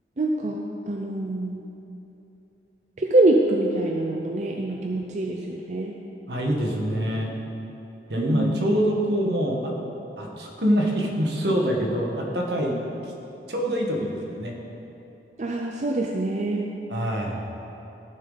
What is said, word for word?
なんか、あの、ピクニックみたいなのもね、今気持ちいいですよね。あ、いいですね。いや、今ちうん。ょうどこう、もう、あ、暑くなりそうだけど、暖かい、ちょうどいい時ですよね。ああ、そうですね。はい。